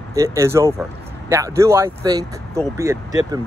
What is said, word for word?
is over. Now, do I think there'll be a dip in